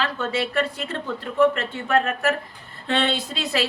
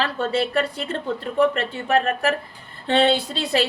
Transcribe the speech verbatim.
को देखकर शीघ्र पुत्र को पृथ्वी पर रखकर स्त्री सहित